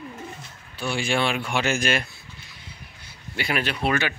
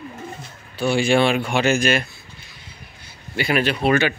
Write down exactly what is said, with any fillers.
তো এই যে আমার ঘরে যে এখানে যে হোলটা